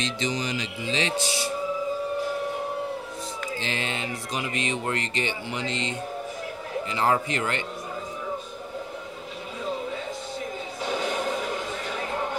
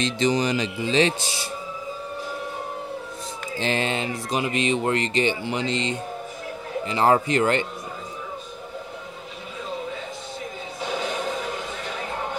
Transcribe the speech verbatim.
be doing a glitch, and it's gonna be where you get money and R P, right?